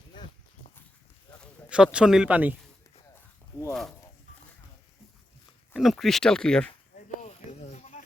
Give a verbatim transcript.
স্বচ্ছ নীল পানি, একদম ক্রিস্টাল ক্লিয়ার।